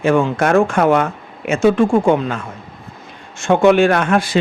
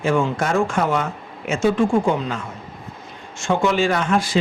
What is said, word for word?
এবং কারো খাওয়া এতটুকু কম না হয়। সকলের আহার